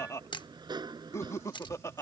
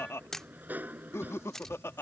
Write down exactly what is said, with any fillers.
(no speech)